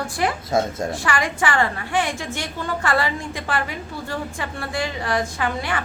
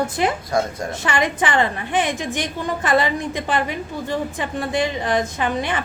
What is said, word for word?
হচ্ছে সাড়ে চার আনা। হ্যাঁ, এটা যে কোনো কালার নিতে পারবেন। পুজো হচ্ছে আপনাদের সামনে।